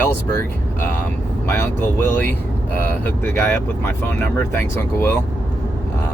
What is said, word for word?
Ellsberg. Um, my Uncle Willie uh, hooked the guy up with my phone number. Thanks, Uncle Will.